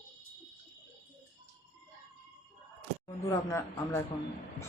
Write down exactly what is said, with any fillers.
বন্ধুরা আপনার আমরা এখন